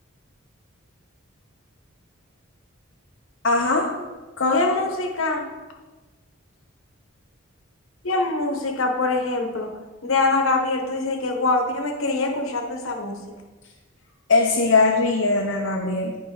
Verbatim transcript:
Ajá. ¿Qué Con música? ¿Qué música, por ejemplo, de Ana Gabriel? Tú dices que wow, yo me quería escuchando esa música. El cigarrillo de Ana Gabriel.